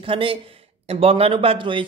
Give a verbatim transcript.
এখানে বঙ্গানুবাদ রয়েছে।